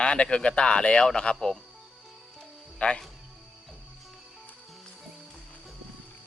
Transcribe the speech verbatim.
งานได้เครื่องกระตาแล้วนะครับผมไป